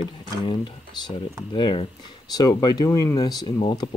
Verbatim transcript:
and set it there. So by doing this in multiple